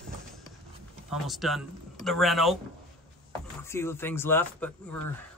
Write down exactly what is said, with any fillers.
Almost done the reno. A few things left, but we're